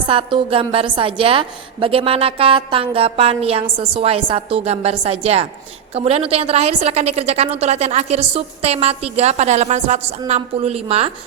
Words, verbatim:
Satu gambar saja, bagaimanakah tanggapan yang sesuai? Satu gambar saja. Kemudian untuk yang terakhir silakan dikerjakan untuk latihan akhir subtema tiga pada halaman seratus enam puluh lima.